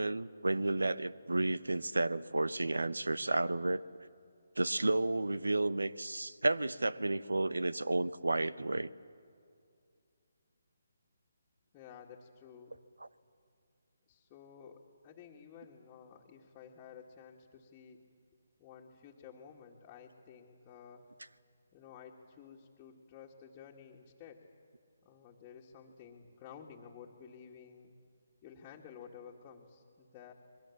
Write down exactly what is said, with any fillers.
When you let it breathe instead of forcing answers out of it, the slow reveal makes every step meaningful in its own quiet way. Yeah, that's true. So I think even uh, if I had a chance to see one future moment, I think uh, you know I choose to trust the journey instead. Uh, there is something grounding about believing you'll handle whatever comes. That